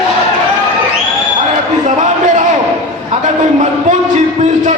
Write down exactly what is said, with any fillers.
और अपनी जबान में रहो। अगर कोई मजबूत चीफ मिनिस्टर